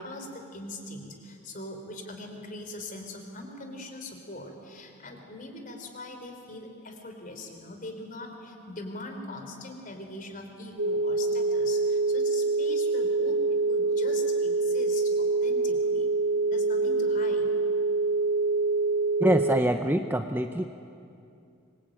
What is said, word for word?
bypass that instinct, so which again creates a sense of unconditional support. And maybe that's why they feel effortless, you know, they do not demand constant navigation of ego or status. So it's a space where both people just exist authentically. There's nothing to hide. Yes, I agree completely.